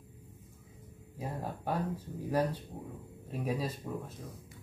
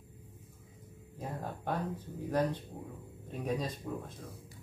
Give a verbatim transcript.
Ya, delapan, sembilan, sepuluh. Ringgannya sepuluh Mas Bro.